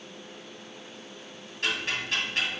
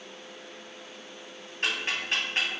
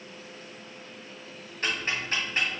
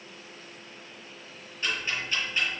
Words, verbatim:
(no speech)